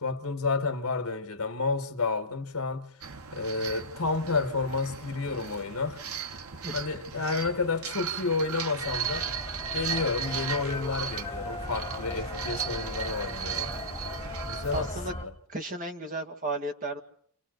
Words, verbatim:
Kulaklığım zaten vardı önceden. Mouse'u da aldım. Şu an e, tam performans giriyorum oyuna. Hani her ne kadar çok iyi oynamasam da deniyorum. Yeni oyunlar deniyorum. Farklı F P S oyunları oynuyorum. Güzel aslında. Kışın en güzel faaliyetlerden